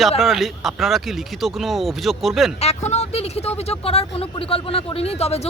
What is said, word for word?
আপনারা আপনারা কি লিখিত কোনো অভিযোগ করবেন? এখনো অবধি লিখিত অভিযোগ করার কোনো পরিকল্পনা করিনি, তবে